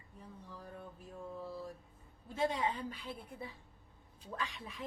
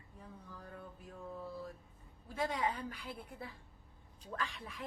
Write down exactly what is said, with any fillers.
يا نهار ابيض. وده بقى اهم حاجه كده واحلى حاجه.